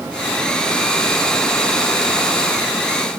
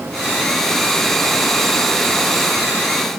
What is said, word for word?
(no speech)